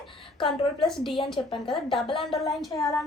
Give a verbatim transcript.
Control plus D అని చెప్పాను కదా. డబుల్ అండర్లైన్ చేయాలంటే